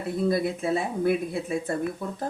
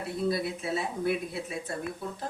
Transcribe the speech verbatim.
हिंग घेतलेला आहे, मीठ घेतलंय चवीपुरतं